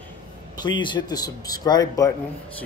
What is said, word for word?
Please hit the subscribe button so